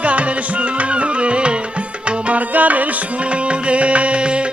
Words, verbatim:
গানের সুরে, তোমার গানের সুরে।